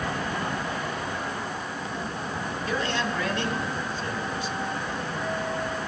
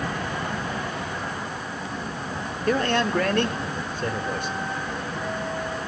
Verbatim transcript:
Here I am, Granny, said her voice.